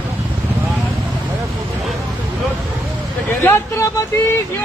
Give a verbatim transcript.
Chhatrapati